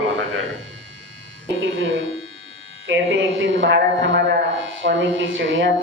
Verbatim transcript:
माना जाएगा। कहते हैं एक दिन भारत हमारा सोने की चिड़िया